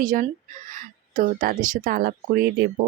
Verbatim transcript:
দুজন, তো তাদের সাথে আলাপ করিয়ে দেব।